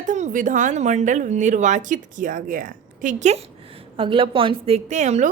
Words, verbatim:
प्रथम विधानमंडल निर्वाचित किया गया। ठीक है, अगला पॉइंट्स देखते हैं हम लोग।